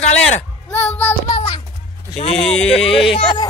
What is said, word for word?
galera. Não, vamos falar. E...